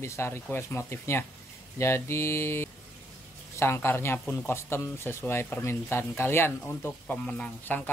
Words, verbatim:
bisa request motifnya. Jadi sangkarnya pun custom sesuai permintaan kalian untuk pemenang sangkar.